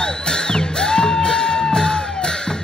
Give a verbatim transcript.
(no speech)